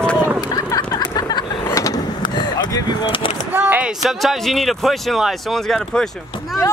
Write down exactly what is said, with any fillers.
I'll give you one more. No, hey, sometimes no. you need to push in life. Someone's got to push him. No.